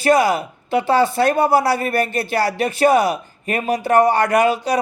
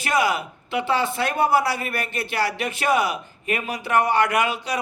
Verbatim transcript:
तथा साईबाबा नागरी बँकेचे अध्यक्ष हेमंतराव आढळकर